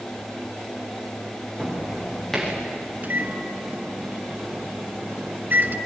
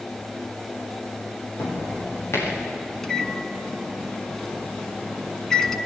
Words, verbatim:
(no speech)